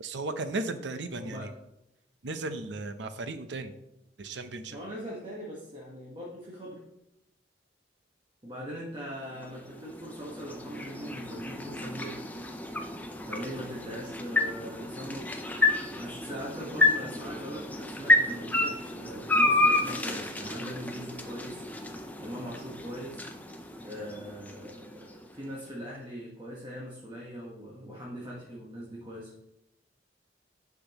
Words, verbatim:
بس هو كان نزل تقريبا يعني، هما نزل آه، مع فريقه تاني ما للشامبيونشيب. هو نزل تاني بس يعني برضه في خبرة. وبعدين انت ما تديله فرصة مثلا لو محمد نجم مش مديله فرصة ليه؟ فليه ما تديهاش آه، لسانه؟ بس ساعات برضه من الاسماء اللي اقول لك من الاسماء الموجودة في في مصر مثلا عندنا يوسف كويس، امام عاشور كويس، آه، في ناس في الاهلي كويسة، ياما السولية و- وحمدي فتحي والناس دي كويسة.